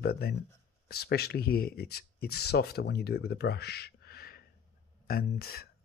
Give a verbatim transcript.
but then especially here, it's it's softer when you do it with a brush. And